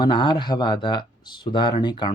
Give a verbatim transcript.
ಗಮನಾರ್ಹವಾದ ಸುಧಾರಣೆ ಕಾಣುತ್ತದೆ.